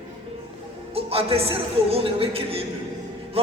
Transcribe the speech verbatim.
A terceira coluna é o equilíbrio.